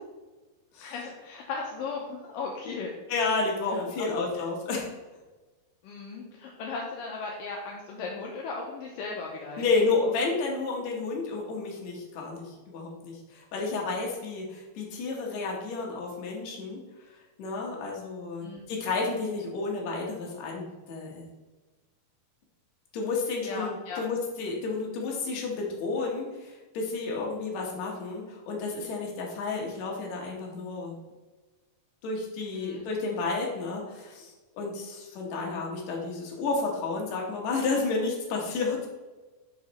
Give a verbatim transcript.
Ach so, okay. Ja, die brauchen viel Okay. Auslauf. Mhm. Und hast du dann aber eher Angst um deinen Hund oder auch um dich selber gleich? Ne, nur wenn, dann nur um den Hund, u um mich nicht, gar nicht, überhaupt nicht. Weil ich ja weiß, wie wie Tiere reagieren auf Menschen, ne? Also, Mhm. die greifen dich nicht ohne Weiteres an. Da du musst den Ja, schon du ja. musst die du du musst sie schon bedrohen, bis sie irgendwie was machen. Und das ist ja nicht der Fall. Ich laufe ja da einfach nur durch die Mhm. durch den Wald, ne? Und von daher habe ich da dieses Urvertrauen, sagen wir mal, dass mir nichts passiert.